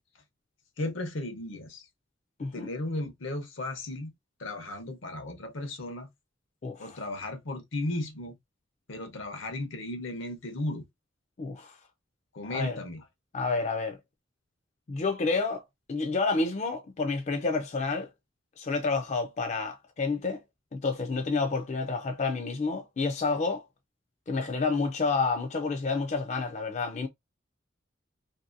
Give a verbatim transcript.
¿Qué preferirías? Uh-huh. ¿Tener un empleo fácil trabajando para otra persona Uf. o trabajar por ti mismo, pero trabajar increíblemente duro? Uf. Coméntame. A ver, a ver. A ver. Yo creo, yo, yo ahora mismo, por mi experiencia personal, solo he trabajado para gente, entonces no he tenido la oportunidad de trabajar para mí mismo y es algo que me genera mucha, mucha curiosidad, muchas ganas, la verdad. A mí